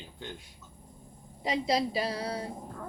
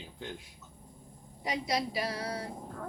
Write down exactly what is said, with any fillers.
fish. Dun dun dun.